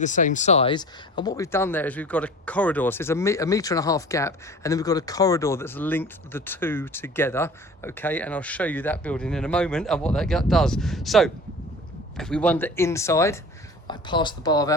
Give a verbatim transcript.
the same size. And what we've done there is we've got a corridor, so it's a, me a metre and a half gap, and then we've got a corridor that's linked the two together. Okay, and I'll show you that building in a moment and what that does. So if we wander inside, I pass the bar